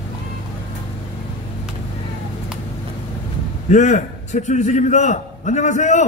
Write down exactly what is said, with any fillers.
예, 최춘식입니다. 안녕하세요.